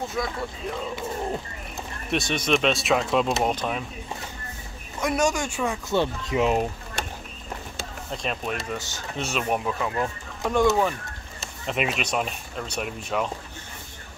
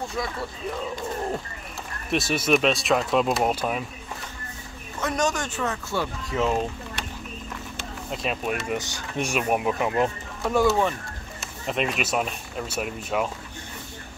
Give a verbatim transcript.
Track club, yo! This is the best track club of all time. Another track club, yo! I can't believe this. This is a wombo combo. Another one. I think it's just on every side of each aisle.